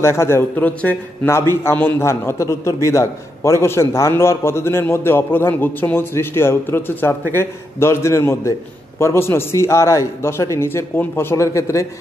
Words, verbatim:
দেখা যায়? উত্তর হচ্ছে নাবি আমন ধান, অর্থাৎ উত্তর বি দাগ। পরে কোশ্চেন, ধান রোয়ার কতদিনের মধ্যে অপ্রধান গুচ্ছমূল সৃষ্টি হয়? উত্তর হচ্ছে চার থেকে দশ দিনের মধ্যে। পর প্রশ্ন, সিআরআই দশাটি নিচের কোন ফসলের ক্ষেত্রে